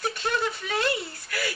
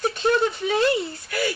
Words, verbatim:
To kill the fleas!